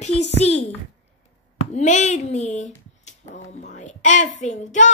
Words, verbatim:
P C made me. Oh my effing god.